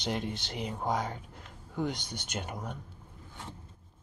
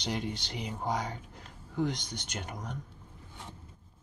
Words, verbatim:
"Mercedes," he inquired, "who is this gentleman?"